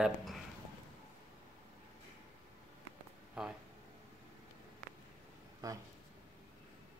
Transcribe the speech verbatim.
Rồi. Rồi.